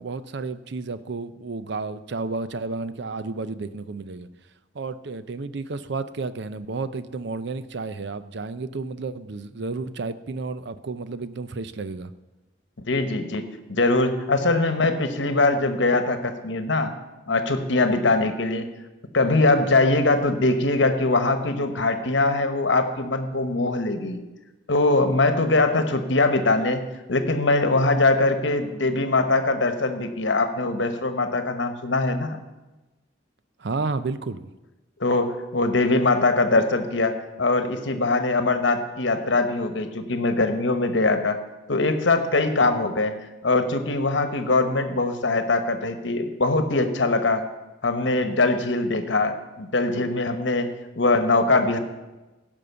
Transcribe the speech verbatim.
बहुत सारे चीज़ आपको वो गाँव चाय बाग चाय बागान के आजू बाजू देखने को मिलेगा। और टे- टेमी टी का स्वाद क्या कहना है, बहुत एकदम ऑर्गेनिक चाय है। आप जाएंगे तो मतलब ज़रूर चाय पीना और आपको मतलब एकदम फ्रेश लगेगा। जी जी जी, जरूर। असल में मैं पिछली बार जब गया था कश्मीर ना, अ, छुट्टियां बिताने के लिए, कभी आप जाइएगा तो देखिएगा कि वहाँ की जो घाटियां हैं वो आपके मन को मोह लेगी। तो मैं तो गया था छुट्टियां बिताने, लेकिन मैं वहां जा करके देवी माता का दर्शन भी किया। आपने वो वैष्णो माता का नाम सुना है ना? हाँ हाँ बिल्कुल। तो वो देवी माता का दर्शन किया, और इसी बहाने अमरनाथ की यात्रा भी हो गई, क्योंकि मैं गर्मियों में गया था। तो एक साथ कई काम हो गए। और चूंकि वहाँ की गवर्नमेंट बहुत सहायता कर रही थी, बहुत ही अच्छा लगा। हमने डल झील देखा। डल झील में हमने वह नौका विहार